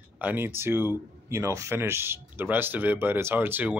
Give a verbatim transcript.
I need to, you know, finish the rest of it, but it's hard to when